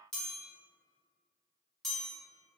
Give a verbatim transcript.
(no speech)